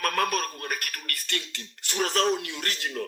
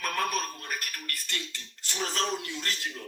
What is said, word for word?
mambo wanakuwa na kitu distinctive. Sura zao ni original.